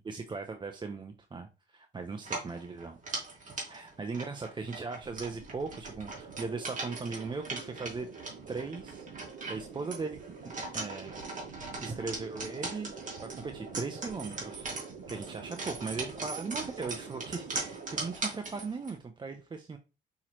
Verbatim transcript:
Bicicleta deve ser muito, né? Mas não sei como é a divisão. Mas é engraçado que a gente acha às vezes pouco, tipo, um dia desse eu tava falando com um amigo meu que ele foi fazer três, a esposa dele é, escreveu ele pra competir, três quilômetros, que a gente acha pouco, mas ele quase morreu, ele falou que, que ele não tinha preparo nenhum, então pra ele foi assim,